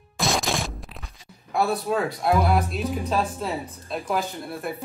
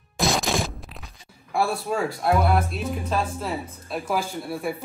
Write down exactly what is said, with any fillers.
How this works, I will ask each contestant a question, and if they